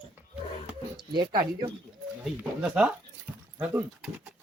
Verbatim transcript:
late કાઢી દો નહીં અંદર સા નતું